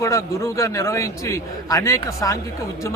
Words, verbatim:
కూడా గురువుగా నిర్వహించి అనేక సాంఘిక ఉద్యమ